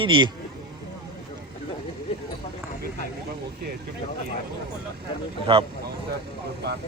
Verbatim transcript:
นี่ดีครับ